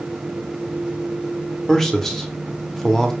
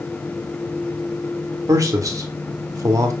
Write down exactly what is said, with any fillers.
versus philosophy.